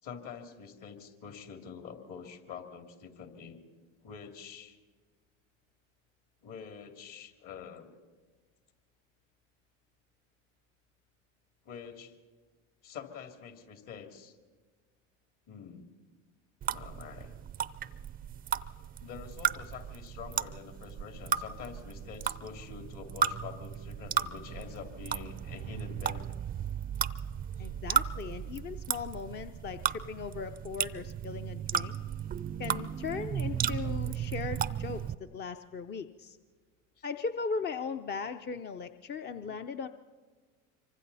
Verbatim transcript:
Sometimes mistakes push you to approach problems differently, which which uh, which sometimes makes mistakes. Hmm. Alright. The result was actually stronger than the first version. Sometimes mistakes push you to approach problems differently, which ends up being a hidden benefit. Exactly, and even small moments like tripping over a cord or spilling a drink can turn into shared jokes that last for weeks. I tripped over my own bag during a lecture and landed on